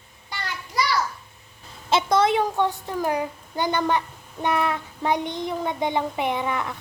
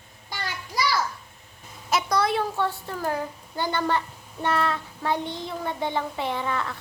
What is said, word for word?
Tatlo! Ito yung customer na, na, na mali yung nadalang pera.